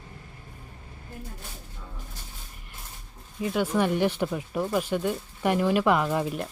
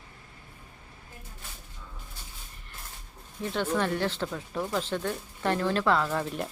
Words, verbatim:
ഈ ഡ്രസ്സ് നല്ല ഇഷ്ടപ്പെട്ടു, പക്ഷെ ഇത് തനുവിന് പാകാവില്ല.